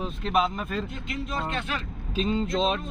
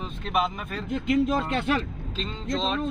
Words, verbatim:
उसके बाद में फिर king George castle, king George